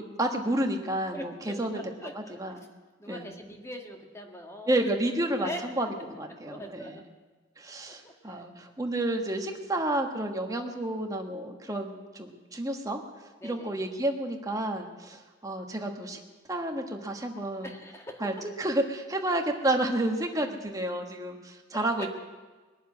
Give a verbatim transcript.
아직 모르니까 뭐 개선은 됐다고 하지만 누가 예. 대신 리뷰해 주면 그때 한번 예 어 그러니까 리뷰를 많이 재밌겠네. 참고하게 되는 것 같아요. 맞아요. 네. 아 오늘 이제 식사 그런 영양소나 뭐 그런 좀 중요성 이런 거 네네. 얘기해 보니까 어 제가 또 '식단을 좀 다시 한번 잘 체크해 봐야겠다.'라는 생각이 드네요. 지금 잘하고 있